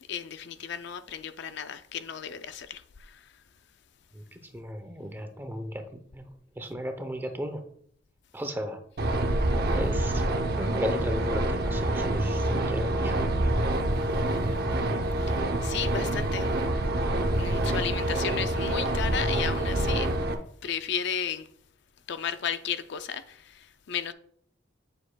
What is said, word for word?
en definitiva no aprendió para nada, que no debe de hacerlo. Es que es una gata muy gatuna, es una gata muy gatuna. O sea, es una gatita de Sí, bastante. Su alimentación es muy cara y aún así prefiere tomar cualquier cosa menos